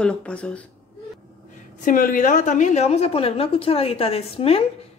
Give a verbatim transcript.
los pasos. Se me olvidaba también, le vamos a poner una cucharadita de semen